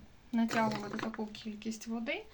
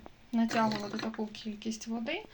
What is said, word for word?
натягувати таку кількість води.